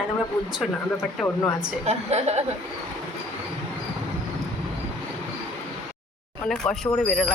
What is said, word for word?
তোমরা বুঝছো না, ব্যাপারটা অন্য আছে। অনেক কষ্ট করে বেরোলাম।